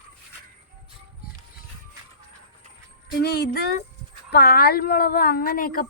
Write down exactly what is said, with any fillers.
പിന്നെ ഇത് പാൽമുളക് അങ്ങനെയൊക്കെ